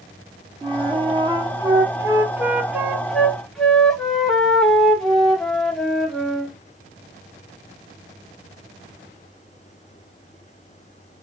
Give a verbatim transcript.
(no speech)